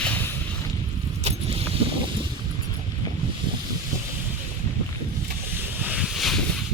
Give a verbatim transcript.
(no speech)